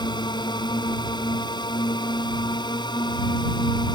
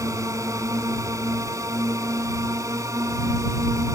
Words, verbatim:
(no speech)